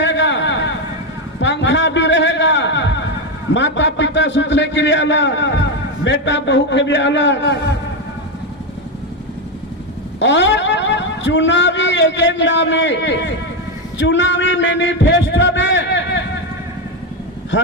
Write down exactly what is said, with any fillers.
पंखा भी रहेगा, माता पिता सुतने के लिए अलग, बेटा बहू के लिए अलग, और चुनावी एजेंडा में, चुनावी मैनिफेस्टो में